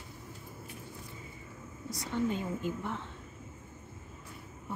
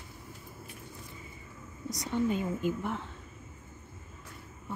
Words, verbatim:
Saan na yung iba?